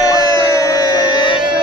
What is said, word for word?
(no speech)